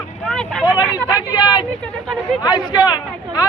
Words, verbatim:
আজকে